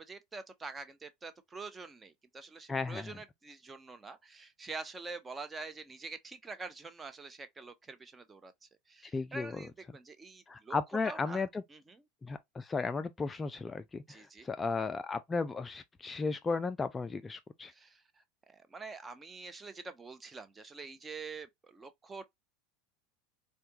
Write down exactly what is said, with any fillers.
দেখবে যে এর তো এত টাকা কিন্তু এর তো এত প্রয়োজন নেই। কিন্তু আসলে সে হ্যাঁ, হ্যাঁ, হ্যাঁ। প্রয়োজনের তি জন্য না। সে আসলে বলা যায় যে নিজেকে ঠিক রাখার জন্য আসলে সে একটা লক্ষ্যের পেছনে দৌড়াচ্ছে। ঠিকই এটা বলেছেন। দেখবেন যে এই আপনার লক্ষ্যটাও আমি না একটা হুম, হুম। হা সরি আমার একটা প্রশ্ন ছিল আরকি। জি, জি। সো আ আপনি ব শেষ করে নেন তারপর আমি জিজ্ঞেস করছি। হ্যাঁ, মানে আমি আসলে যেটা বলছিলাম যে আসলে এই যে লক্ষ্য